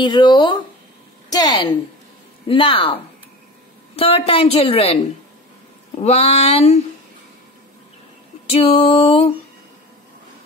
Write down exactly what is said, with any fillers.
zero, ten. Now, third time children. One, two,